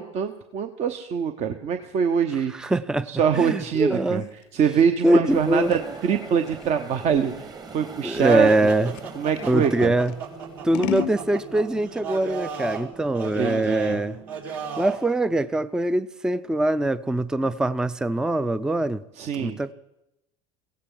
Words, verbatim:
tanto quanto a sua, cara. Como é que foi hoje aí? Sua rotina, cara? Você veio de uma jornada tripla de trabalho. Foi puxado. É. Como é que foi? Cara? Tô no meu terceiro expediente agora, né, cara? Então, é... lá foi aquela correria de sempre lá, né? Como eu tô na farmácia nova agora, Sim. muita